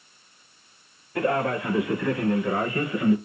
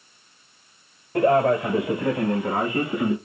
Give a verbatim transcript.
Mitarbeiter des betreffenden Bereiches